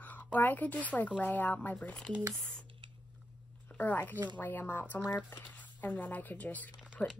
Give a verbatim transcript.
Or I could just like lay out my Britskeys. Or I could just lay them out somewhere. And then I could just put